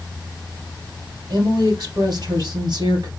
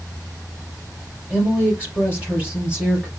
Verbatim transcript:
Emily expressed her sincere